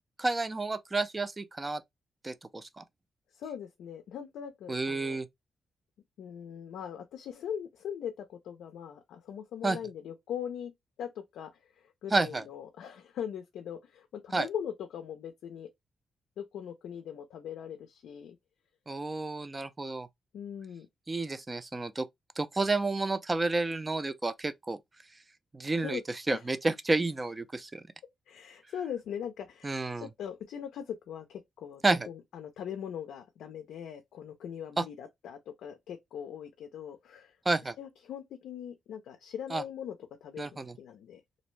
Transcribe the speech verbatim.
海外の方が暮らしやすいかなってとこっすか？そうですね。なんとなく、あの、へえ。うーん、まあ、私住ん住んでたことが、まあ、あ、そもそもはい。ないんで、旅行に行ったとかぐらはいはい。いのあれなんですけど、ま、食べはい。物とかも別にどこの国でも食べられるし、おお、なるほど。うん、いいですね。その、どどこでももの食べれる能力は結構、人類としてはめちゃくちゃいい能力っすよね。そうですね、なんか、うーん。ちょっとうちの家族は結構はいはい。どこあの、食べ物がダメで、この国は無あ、理だったとか結構多いけど、はいはい。私は基本的になんか知らなあ、いものとか食べるの好なるほど。きなんで。